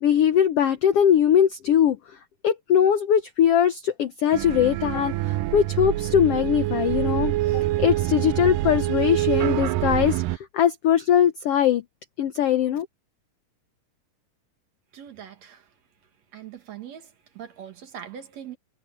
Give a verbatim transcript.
behavior better than humans do. It knows which fears to exaggerate and which hopes to magnify, you know. It's digital persuasion disguised as personal sight inside, you know. True that. And the funniest but also saddest thing